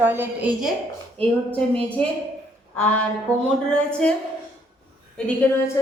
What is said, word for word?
toilet এই যে এই হচ্ছে মেঝে আর কোমোড রয়েছে, এদিকে রয়েছে